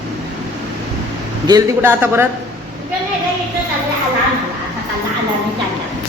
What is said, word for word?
गेलती कुठे आता परत?